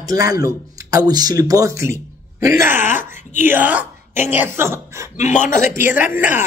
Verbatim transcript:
Tlaloc, a Huitzilopochtli. No, yo en esos monos de piedra no.